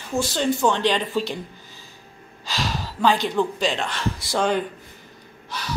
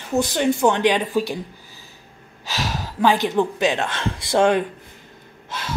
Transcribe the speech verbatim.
we'll soon find out if we can make it look better. So